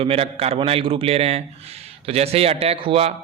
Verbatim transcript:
तो मेरा carbonyl group ले रहे हैं। तो जैसे ही अटैक हुआ